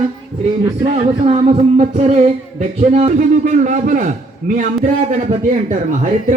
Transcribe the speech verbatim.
శ్రీ విశ్వావసనామ సంవత్సరే దక్షిణాభిముఖం లోపల మీ అమ్రా గణపతి అంటారు. హరిద్ర